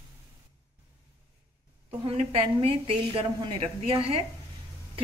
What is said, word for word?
तो हमने पैन में तेल गरम होने रख दिया है।